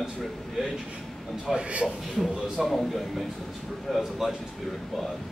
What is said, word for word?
At the age and type of property, although some ongoing maintenance and repairs are likely to be required.